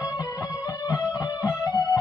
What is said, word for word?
(no speech)